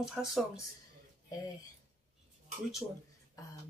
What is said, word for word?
of her songs? Uh, Which one? Um,